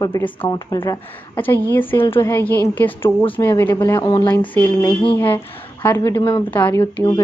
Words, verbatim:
पर भी डिस्काउंट मिल रहा है। अच्छा, ये सेल जो है ये इनके स्टोर्स में अवेलेबल है, ऑनलाइन सेल नहीं है। हर वीडियो में मैं बता रही होती हूँ